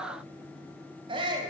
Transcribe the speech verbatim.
Hey!